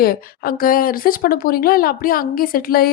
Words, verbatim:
அங்க ரிசர்ச் பண்ண போறீங்களா? இல்ல அப்படியே அங்கேயே செட்டில் ஆயி